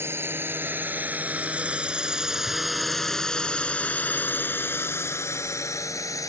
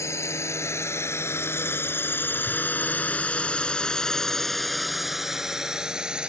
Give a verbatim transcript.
(no speech)